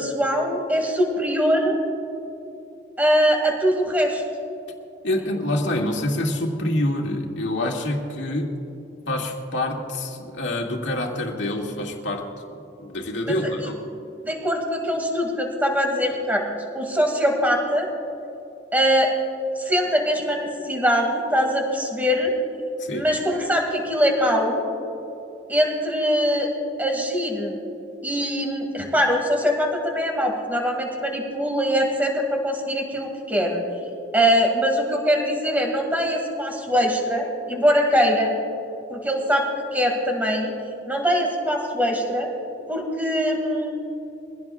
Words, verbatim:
pessoal é superior a, a tudo o resto. Eu, lá está, eu não sei se é superior, eu acho é que faz parte uh, do caráter deles, faz parte da vida deles. Mas, não? De acordo com aquele estudo que eu te estava a dizer, Ricardo, o sociopata uh, sente a mesma necessidade, estás a perceber, sim, mas como sabe que aquilo é mau, entre agir e, repara, o sociopata também é mau, porque normalmente manipula e etcétera para conseguir aquilo que quer. Uh, mas o que eu quero dizer é, não dá esse passo extra, embora queira, porque ele sabe que quer também, não dá esse passo extra, porque